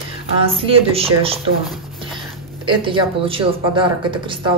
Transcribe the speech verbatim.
А следующее, что это я получила в подарок, это кристалл